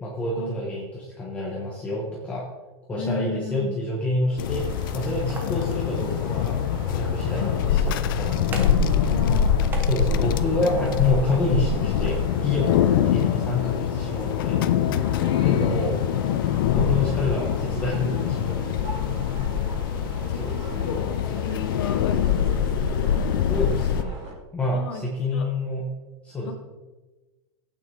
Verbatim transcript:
まあ、こういうことが原因として考えられますよとか、こうしたらいいですよっていう助言をして、まあ、それを実行するかどうかは自分次第なんですけど、そうですね、僕はもう株主として意欲を入れて参加してしまうので、なんかもう僕の力が手伝えないんですよ。そうですね、まあ責任をそうです